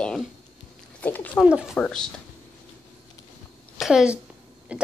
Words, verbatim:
game. I think it's on the first. Because